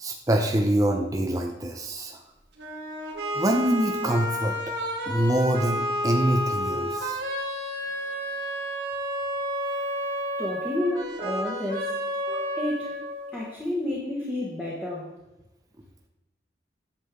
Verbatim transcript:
especially on a day like this, when we need comfort more than anything else. Talking about all this, it actually made me feel better.